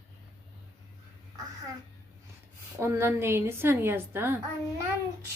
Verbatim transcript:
Aha. Ondan neyini sen yaz da. Ondan